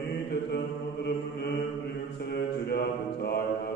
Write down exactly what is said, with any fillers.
Eterna, Domnule, prin înțelegerea de taină,